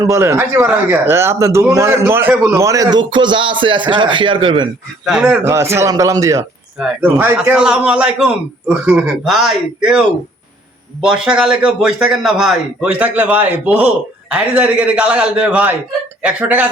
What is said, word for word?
বলেন আপনার মনে দুঃখ যা আছে আজকে সব শেয়ার করবেন সালাম টালাম দিয়া। ভাই আসসালামু আলাইকুম। ভাই কেউ বর্ষাকালে কেউ বসে থাকেন না ভাই, বসে থাকলে ভাই বউ হাইরি জারি করে গালাগাল দেবে ভাই। একশো টাকা